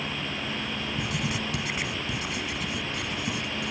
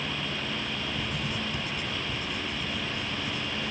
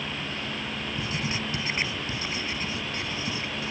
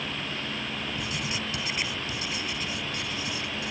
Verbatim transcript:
(no speech)